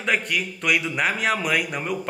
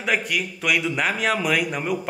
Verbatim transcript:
daqui, tô indo na minha mãe, no meu pai.